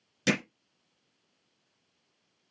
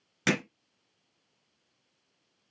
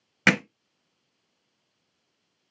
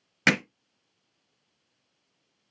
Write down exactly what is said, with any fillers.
(no speech)